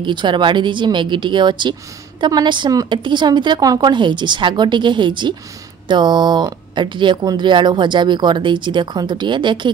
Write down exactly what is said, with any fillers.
Maggi छुआर बाड़ी दीजिए Maggi टिके अच्छी तो माने एतिक समय भितर कौन कौन है शाग टिके है तो ये कुंदरी आलू भजा भी कर देछि देखंतु टिके देखि